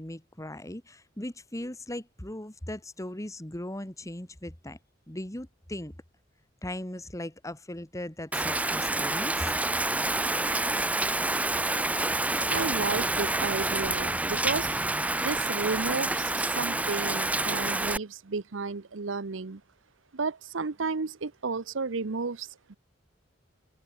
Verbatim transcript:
me cry, which feels like proof that stories grow and change with time. Do you think time is like a filter that softens stories? I like that idea because this removes some pain and leaves behind learning. But sometimes it also removes